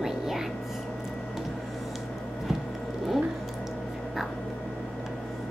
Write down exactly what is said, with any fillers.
Ayan.